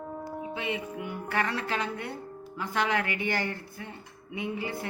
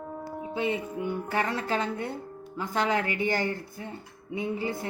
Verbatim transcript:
இப்போ கருணக்கிழங்கு மசாலா ரெடி ஆயிடுச்சு. நீங்களும்